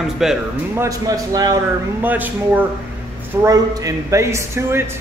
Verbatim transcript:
times better, much, much louder, much more throat and bass to it.